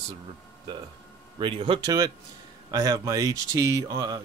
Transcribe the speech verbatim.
the radio hooked to it. I have my H T uh,